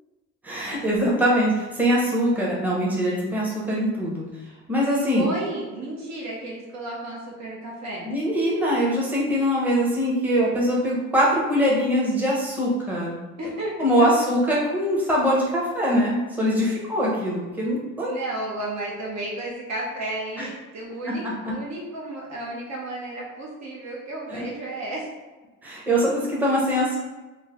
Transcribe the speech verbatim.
Exatamente, sem açúcar. Não, mentira, eles põem açúcar em tudo. Mas assim Oi? Mentira que eles colocam açúcar no café? menina, eu já sentei numa mesa, assim, que a pessoa pegou quatro colherinhas de açúcar. Tomou açúcar com sabor de café, né, solidificou aquilo, porque não Não, ma mas também com esse café aí, o único único a única maneira possível que eu vejo é essa. Eu sou das que toma sem açúcar.